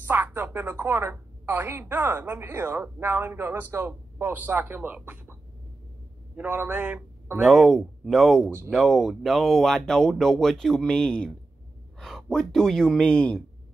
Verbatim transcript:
socked up in the corner. Oh, he done. Let me, you know, now let me go. Let's go both sock him up. You know what I mean? I mean no, no, no, no. I don't know what you mean. What do you mean?